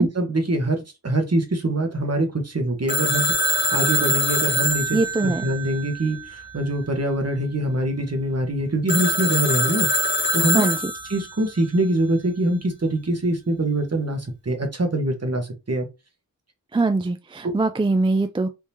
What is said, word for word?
मतलब देखिए हर च हर चीज़ की शुरुआत हमारे खुद से होगी। अगर हम आगे बढ़ेंगे, अगर हम नेचर ये की तो तरफ है। ध्यान देंगे कि अ, जो पर्यावरण है ये हमारी भी ज़िम्मेवारी है क्योंकि हम इसमें रह रहे हैं ना, तो हमें हाँ जी। उस चीज़ को सीखने की ज़रूरत है कि हम किस तरीके से इसमें परिवर्तन ला सकते हैं, अच्छा परिवर्तन ला सकते हैं। हाँ जी, तो वाक़ई में ये तो